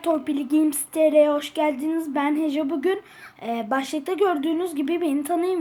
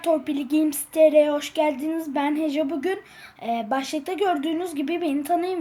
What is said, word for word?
Torpilli Games T R'ye hoş geldiniz. Ben Hece. Bugün e, başlıkta gördüğünüz gibi beni tanıyın.